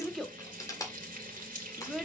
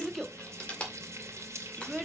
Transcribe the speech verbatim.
Here we go.